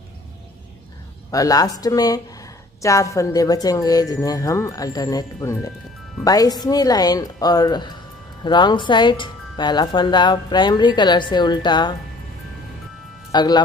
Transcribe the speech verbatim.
और लास्ट में चार फंदे बचेंगे जिन्हें हम अल्टरनेट बुन लेंगे। बाईसवीं लाइन और रॉन्ग साइड, पहला फंदा प्राइमरी कलर से उल्टा, अगला